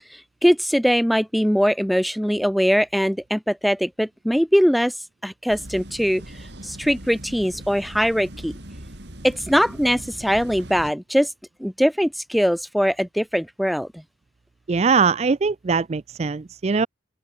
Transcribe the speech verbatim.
Kids today might be more emotionally aware and empathetic, but maybe less accustomed to strict routines or hierarchy. It's not necessarily bad, just different skills for a different world. Yeah, I think that makes sense. You know,